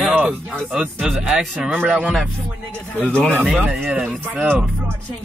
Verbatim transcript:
No, it was, it was an accident. Remember that one that, it was the one that, that, that yeah, that fell.